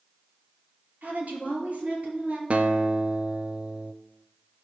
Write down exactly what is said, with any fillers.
Haven't you always lived in the last?